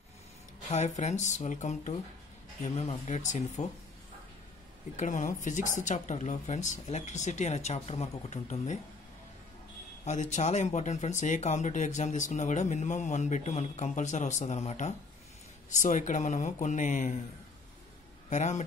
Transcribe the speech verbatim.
Hi friends, welcome to MM updates info. ఇక్కడ మనం physics చాప్టర్లో ఫ్రెండ్స్ ఎలక్ట్రిసిటీ అనే చాప్టర్ మనకు ఒకటి ఉంటుంది. అది చాలా ఇంపార్టెంట్ ఫ్రెండ్స్. ఏ కాంపిటేటివ్ ఎగ్జామ్ తీసుకున్నా కూడా మినిమం వన్ బిట్ మనకు కంపల్సరీ వస్తుంది అనమాట. సో ఇక్కడ మనము కొన్ని పారామీటర్స్